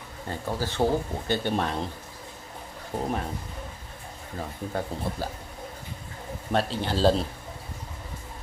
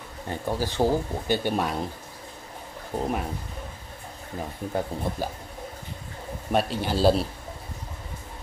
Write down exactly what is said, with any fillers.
này, có cái số của cái cái màng, số màng. Rồi chúng ta cùng ốp lại Made in Ireland.